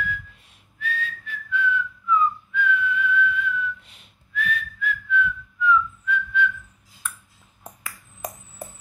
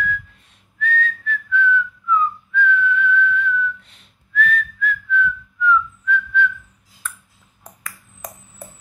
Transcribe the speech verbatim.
(no speech)